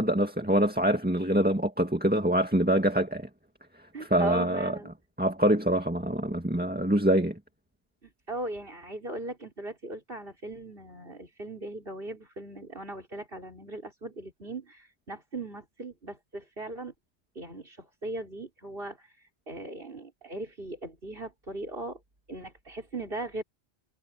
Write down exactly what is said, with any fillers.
مصدق نفسه، يعني هو نفسه عارف ان الغنى ده مؤقت وكده، هو عارف ان ده جه فجأة يعني. ف اه فعلا. عبقري بصراحة، ما ما- ما- ملوش زي يعني. اه يعني عايزه اقول لك، انت دلوقتي قلت على فيلم آه، الفيلم باهي البواب وفيلم ال- وانا قلت لك على النمر الاسود، الاثنين نفس الممثل، بس فعلا يعني الشخصيه دي هو آه، يعني عرف يأديها بطريقه انك تحس ان ده غير